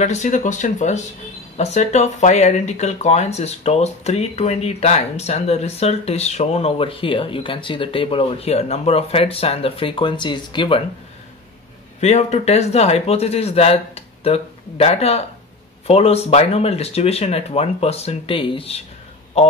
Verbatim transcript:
Let us see the question first. A set of five identical coins is tossed three hundred twenty times and the result is shown over here. You can see the table over here. Number of heads and the frequency is given. We have to test the hypothesis that the data follows binomial distribution at one percentage